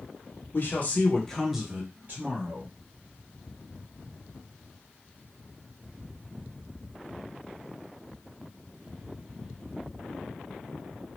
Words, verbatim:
We shall see what comes of it tomorrow.